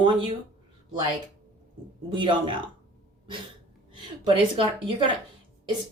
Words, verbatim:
on you like we don't know. But it's gonna, you're gonna, it's